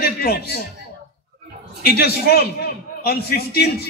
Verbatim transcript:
crops. It was formed on fifteenth